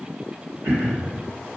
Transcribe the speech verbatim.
(no speech)